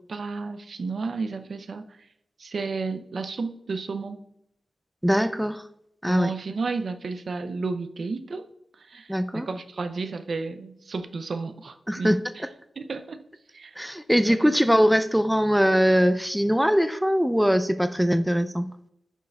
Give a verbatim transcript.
Pas finnois, ils appellent ça. C'est la soupe de saumon. D'accord. Ah ouais, En finnois, ils appellent ça lohikeito. Mais d'accord. comme je traduis, ça fait soupe de saumon. Oui. Et du coup, tu vas au restaurant euh, finnois des fois ou euh, c'est pas très intéressant?